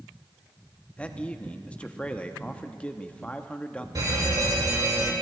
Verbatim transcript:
That evening Mister Fraley offered to give me five hundred ducats.